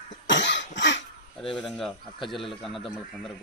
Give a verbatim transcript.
అదేవిధంగా అక్క చెల్లెలకు అన్నదమ్ములకు అందరూ